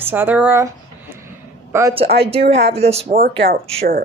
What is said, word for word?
et cetera. But I do have this workout shirt.